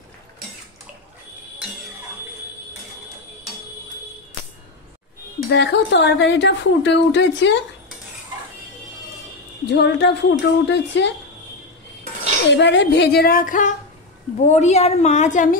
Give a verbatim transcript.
দেখো তরকারিটা ফুটে উঠেছে, ঝোলটা ফুটে উঠেছে। এবারে ভেজে রাখা বড়ি আর মাছ আমি